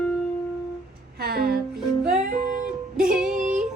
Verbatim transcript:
Happy birthday